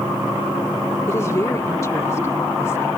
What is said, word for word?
It is very interesting, he said.